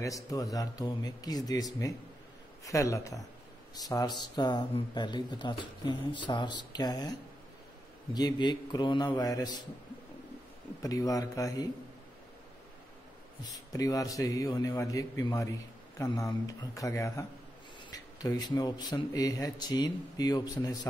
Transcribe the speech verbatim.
अगस्त दो हज़ार दो में किस देश में फैला था। सार्स का हम पहले ही बता चुके हैं। सार्स क्या है, ये भी एक कोरोना वायरस परिवार का ही उस परिवार से ही होने वाली एक बीमारी का नाम रखा गया था। तो इसमें ऑप्शन ए है चीन, बी ऑप्शन है